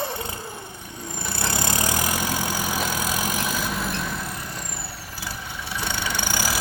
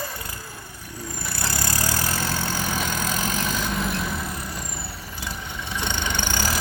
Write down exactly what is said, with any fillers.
(no speech)